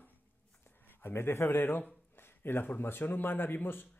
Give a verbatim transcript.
Al mes de febrero, en la formación humana vimos